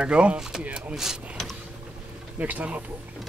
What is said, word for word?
There you go. Uh, yeah, let me, next time up.